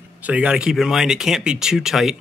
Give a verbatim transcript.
So you got to keep in mind it can't be too tight.